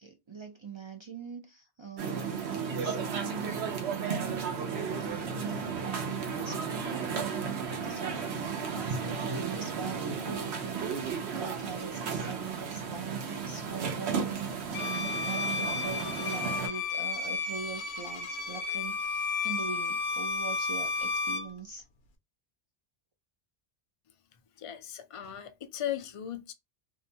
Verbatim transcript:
I- like imagine um, uh, certain uh, states where um, like having certain discounts for dining and uh, also along with uh, prayer flags fluttering in the wind. What's your experience? Yes, uh, it's a huge